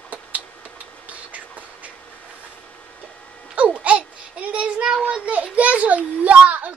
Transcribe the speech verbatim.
Oh, and, and there's now a, there's a lot of